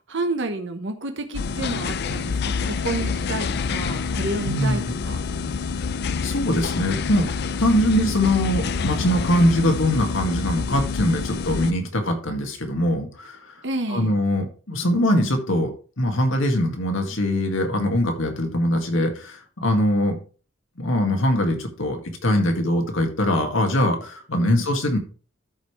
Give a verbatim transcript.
ハンガリーの目的っていうのはあったんですか？ここに行きたいとか、これを見たいとか。そうですね。もう単純にその街の感じがどんな感じなのかっていうのでちょっと見に行きたかったんですけども、えあえ。の、その前にちょっと、まあ、ハンガリー人の友達で、あの、音楽やってる友達で、あの、まあ、あの、ハンガリーちょっと行きたいんだけどとか言ったら、あ、じゃあ、あの、演奏してる